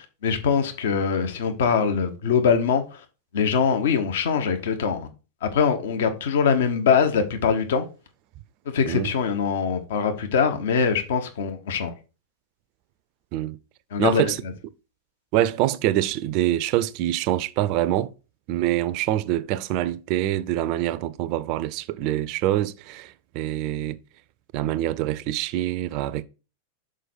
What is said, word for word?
Mais je pense que si on parle globalement, les gens, oui, on change avec le temps, hein. Après, on, on garde toujours la même base la plupart du temps, sauf Mm, exception, et on en parlera plus tard, mais je pense qu'on on change. mm. Et on Mais en garde la fait, même c'est- base. ouais, je pense qu'il y a des, ch- des choses qui changent pas vraiment, mais on change de personnalité, de la manière dont on va voir les, so- les choses et la manière de réfléchir avec